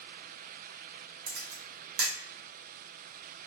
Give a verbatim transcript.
(no speech)